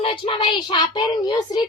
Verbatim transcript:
వచ్చిన వైషా పేరు news read